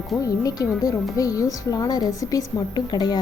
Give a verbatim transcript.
இருக்கும். இன்றைக்கி வந்து ரொம்பவே யூஸ்ஃபுல்லான ரெசிபீஸ் மட்டும் கிடையாது,